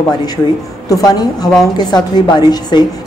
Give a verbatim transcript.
बारिश हुई। तूफानी हवाओं के साथ हुई बारिश से